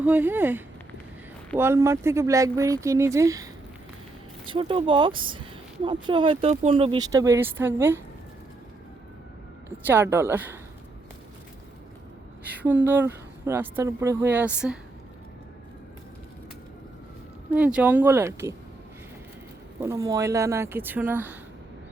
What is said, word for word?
হয়ে হ্যাঁ ওয়ালমার্ট থেকে ব্ল্যাকবেরি কিনি যে ছোট বক্স, মাত্র হয়তো পনেরো বিশটা বেরিজ থাকবে, চার ডলার। সুন্দর রাস্তার উপরে হয়ে আছে, জঙ্গল আর কি, কোনো ময়লা না কিছু না।